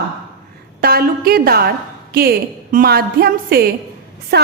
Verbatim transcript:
तालुकेदार के माध्यम से